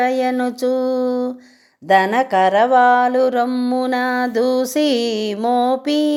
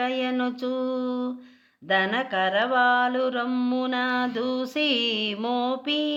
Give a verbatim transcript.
యనుచు దన కరవాలు రొమ్మున దూసి మోపి